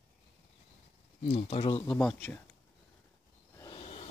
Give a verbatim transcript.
No, także zobaczcie.